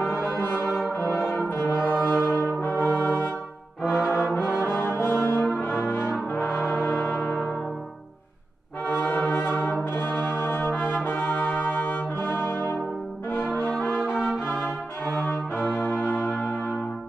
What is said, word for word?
(no speech)